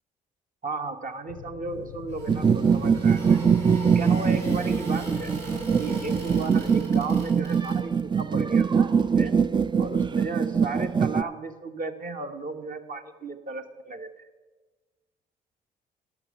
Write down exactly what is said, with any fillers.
हाँ हाँ, कहानी समझो, सुन लोगे ना तो समझ में आ जाएगा। तो क्या हुआ, एक बारी की बात है कि एक बार एक गांव में जो है भारी सूखा पड़ गया था उससे, और उसमें जो है सारे तालाब भी सूख गए थे और लोग जो है पानी के लिए तरसने लगे थे।